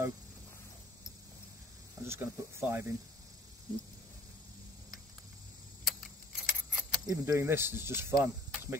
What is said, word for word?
I'm just going to put five in. Even doing this is just fun. Just make